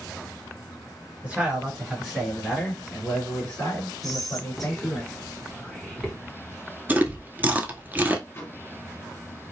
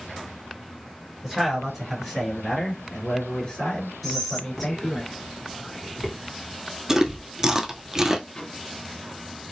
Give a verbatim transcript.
The child ought to have a say in the matter, and whatever we decide, you must let me thank you next.